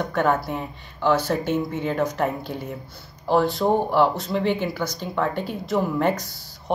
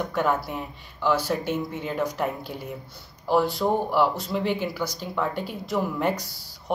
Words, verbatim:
कराते हैं certain period of time के लिए। ऑल्सो uh, उसमें भी एक इंटरेस्टिंग पार्ट है कि जो मैक्स